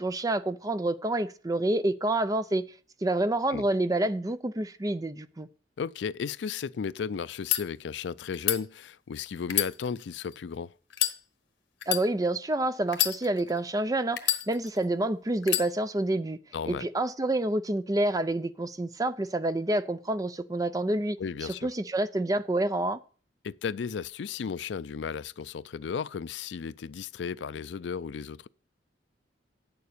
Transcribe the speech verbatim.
ton chien à comprendre quand explorer et quand avancer, ce qui va vraiment Mmh. rendre les balades beaucoup plus fluides du coup. OK. Est-ce que cette méthode marche aussi avec un chien très jeune ou est-ce qu'il vaut mieux attendre qu'il soit plus grand? Ah bah oui, bien sûr, hein, ça marche aussi avec un chien jeune, hein, même si ça demande plus de patience au début. Et Normal. puis instaurer une routine claire avec des consignes simples, ça va l'aider à comprendre ce qu'on attend de lui, Oui, bien surtout sûr. si tu restes bien cohérent, hein. Et tu as des astuces si mon chien a du mal à se concentrer dehors, comme s'il était distrait par les odeurs ou les autres